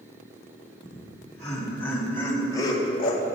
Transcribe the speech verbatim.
(no speech)